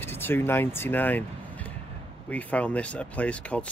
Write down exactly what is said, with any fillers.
sixty-two ninety-nine. We found this at a place called